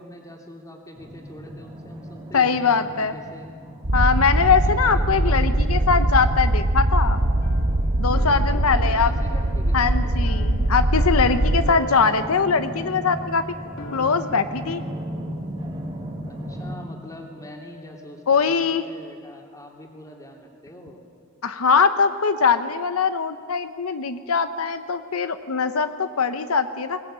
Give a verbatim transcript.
अपने जासूस आपके पीछे छोड़े थे उनसे हम सुनते सही बात है। हाँ मैंने वैसे ना आपको एक लड़की के साथ जाता है देखा था दो चार दिन पहले आप। हाँ जी आप किसी लड़की के साथ जा रहे थे, वो लड़की तो मेरे साथ काफी क्लोज बैठी थी। अच्छा मतलब मैं नहीं जासूस कोई आप भी पूरा ध्यान रखते हो। हाँ तो कोई जानने वाला रोड साइड में दिख जाता है तो फिर नजर तो पड़ ही जाती है ना।